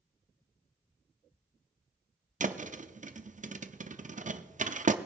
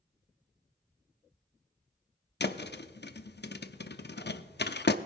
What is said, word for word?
(no speech)